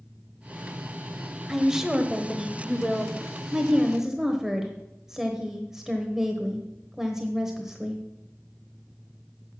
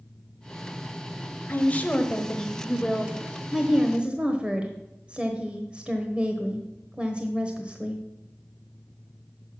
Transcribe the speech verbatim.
"I am sure, Bethany, you will, my dear Missus Lawford," said he, stirring vaguely, glancing restlessly.